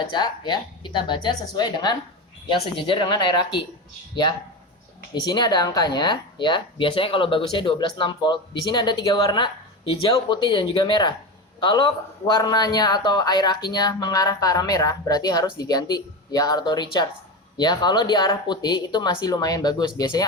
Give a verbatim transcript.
baca ya, kita baca sesuai dengan yang sejajar dengan hierarki ya. Di sini ada angkanya ya. Biasanya kalau bagusnya dua belas enam volt. Di sini ada tiga warna, hijau, putih dan juga merah. Kalau warnanya atau hierarkinya mengarah ke arah merah, berarti harus diganti ya, auto recharge. Ya, kalau di arah putih itu masih lumayan bagus. Biasanya